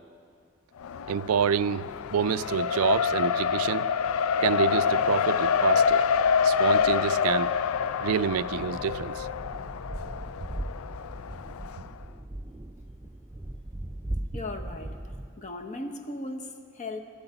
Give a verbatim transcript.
Empowering women through jobs and education can reduce the poverty faster. Small changes can really make a huge difference. You're right. Government schools help